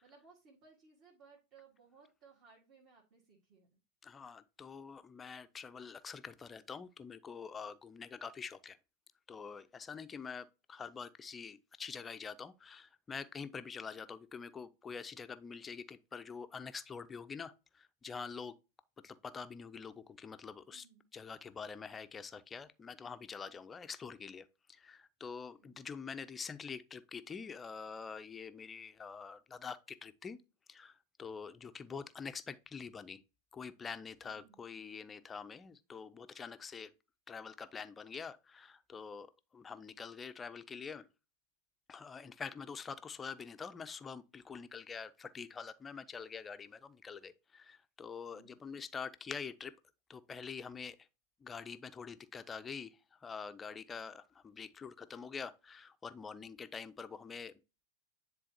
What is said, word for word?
मतलब बहुत सिंपल चीज़ है बट बहुत हार्ड वे में आपने सीखी है। हाँ, तो मैं ट्रैवल अक्सर करता रहता हूँ, तो मेरे को अ, घूमने का काफ़ी शौक है। तो ऐसा नहीं कि मैं हर बार किसी अच्छी जगह ही जाता हूँ, मैं कहीं पर भी चला जाता हूँ क्योंकि मेरे को कोई ऐसी जगह भी मिल जाएगी कहीं पर जो अनएक्सप्लोर्ड भी होगी ना, जहाँ लोग मतलब पता भी नहीं होगी लोगों को कि मतलब उस हुँ, जगह के बारे में है कैसा क्या, मैं तो वहाँ भी चला जाऊँगा एक्सप्लोर के लिए। तो जो मैंने रिसेंटली एक ट्रिप की थी अ, ये मेरी अ, लद्दाख की ट्रिप थी। तो जो कि बहुत अनएक्सपेक्टेडली बनी। कोई प्लान नहीं था, हुँ, कोई ये नहीं था हमें, तो बहुत अचानक से ट्रैवल का प्लान बन गया। तो हम निकल गए ट्रैवल के लिए। अ, इनफैक्ट मैं तो उस रात को सोया भी नहीं था और मैं सुबह बिल्कुल निकल गया फटीग हालत में, मैं चल गया गाड़ी में, तो हम निकल गए। तो जब हमने स्टार्ट किया ये ट्रिप, तो पहले ही हमें गाड़ी में थोड़ी दिक्कत आ गई। अ, गाड़ी का ब्रेक फ्लूइड ख़त्म हो गया और मॉर्निंग के टाइम पर वो हमें